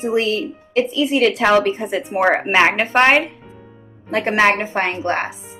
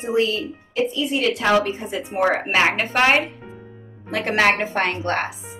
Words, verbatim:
easily, it's easy to tell because it's more magnified, like a magnifying glass.